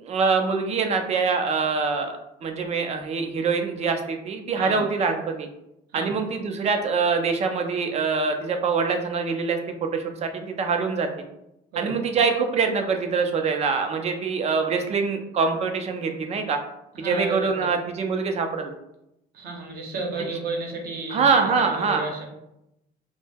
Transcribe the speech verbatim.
अ, मुलगी आहे ना त्या अ, म्हणजे मे ही हिरोईन जी असते ती, ती हां, हां. हरवती लहानपणी आणि हां. मग ती दुसऱ्याच अ, देशामध्ये अ, तिच्या प वडिलांसंग गेलेली असते फोटोशूटसाठी तिथे हरवून जाते आणि मग बरोबर. तिची आई खूप प्रयत्न करते तिला शोधायला. म्हणजे ती अ, रेसलिंग कॉम्पिटिशन घेते नाही का, की हां, जेणेकरून अ, तिची मुलगी सापडेल. हां, हां. म्हणजे सहभागी होण्यासाठी हां, हां, स्पर्धा वगैरे हां. अशा.